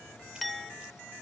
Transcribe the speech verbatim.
(no speech)